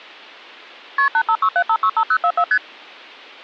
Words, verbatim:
(no speech)